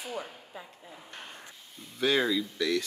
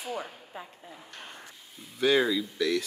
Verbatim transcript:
four back then. Very basic.